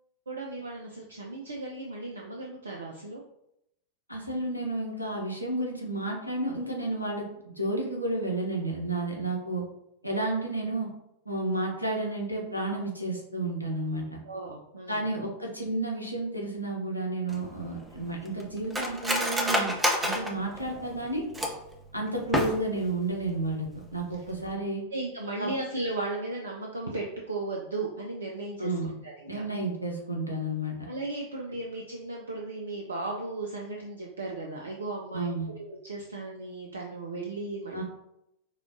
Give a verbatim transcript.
కూడా మీరు వాళ్ళనసలు క్షమించగలిగి మళ్ళీ నమ్మగలుగుతారా అసలు? అసలు నేను ఇంకా ఆ విషయం గురించి మాట్లాడను. ఇంకా నేను వాళ్ళ జోలికి గూడా వెళ్ళనండి. నాది నాకు ఎలా అంటే నేను ఆహ్, మాట్లాడానంటే ప్రాణం ఇచ్చేస్తూ ఉంటాననమాట. ఓహ్! హ్మ్. కానీ ఒక్క చిన్న విషయం తెలిసినా గూడా నేను ఆహ్, మ ఇంకా జీవితాంతంలో మా అంటే మాట్లాడతా గానీ, అంత క్లోజ్‌గా నేను ఉండలేను వాళ్ళతో. నాకొక్కసారి అంటే ఇంక మళ్ళీ తప్ అసలు వాళ్ళ మీద నమ్మకం పెట్టుకోవద్దు అని హ్మ్. నిర్ణయించేసుకుంటారింక. నిర్ణయించేసుకుంటాననమాట. అలాగే ఇప్పుడు మీరు మీ చిన్నప్పుడుది మీ బాబు సంఘటన చెప్పారు గదా! అయ్యో! అమ్మ అవును. ఇప్పుడే వచ్చేస్తానని తను వెళ్ళి ఆ! మళ్ళీ